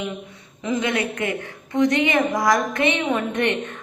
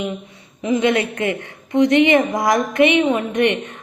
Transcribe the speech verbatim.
உங்களுக்கு புதிய வாழ்க்கை ஒன்று